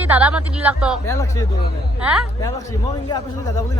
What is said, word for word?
দাদা মাতি দিলাক তো বেয়া লাগছে তো হ্যাঁ বেয়া লাগছে মই ইংগে আপনি দাদা বলি